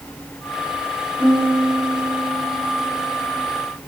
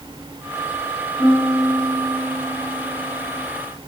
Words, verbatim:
(no speech)